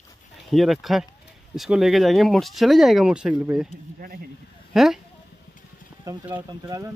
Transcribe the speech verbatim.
ये रखा है, इसको लेके जाएंगे। मोटर चले जाएगा मोटरसाइकिल पे है? तुम चलाओ, तुम चला लो।